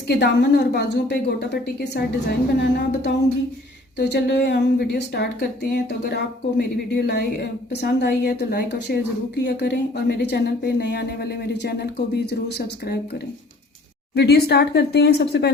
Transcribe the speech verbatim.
इसके दामन और बाजुओं पे गोटा पट्टी के साथ डिज़ाइन बनाना बताऊंगी। तो चलो हम वीडियो स्टार्ट करते हैं। तो अगर आपको मेरी वीडियो लाइक पसंद आई है तो लाइक और शेयर ज़रूर किया करें और मेरे चैनल पे नए आने वाले मेरे चैनल को भी ज़रूर सब्सक्राइब करें। वीडियो स्टार्ट करते हैं। सबसे पहले